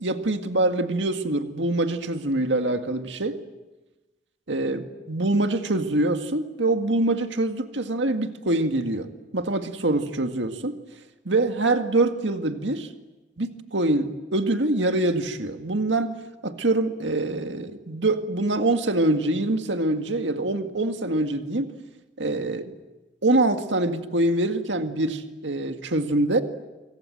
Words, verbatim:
yapı itibariyle biliyorsundur, bulmaca çözümüyle alakalı bir şey. Ee, bulmaca çözüyorsun ve o bulmaca çözdükçe sana bir Bitcoin geliyor. Matematik sorusu çözüyorsun ve her dört yılda bir Bitcoin ödülü yarıya düşüyor. Bundan atıyorum e, bundan on sene önce, yirmi sene önce ya da on sene önce diyeyim e, on altı tane Bitcoin verirken bir e, çözümde